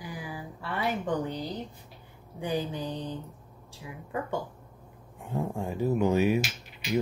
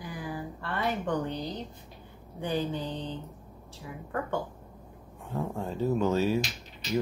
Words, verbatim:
And I believe they may turn purple. Well, I do believe